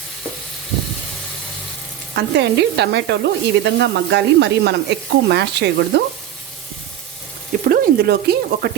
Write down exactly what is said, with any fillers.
అంతే అండి, టమాటోలు ఈ విధంగా మగ్గాలి, మరి మనం ఎక్కువ మ్యాష్ చేయకూడదు. ఇప్పుడు ఇందులోకి ఒక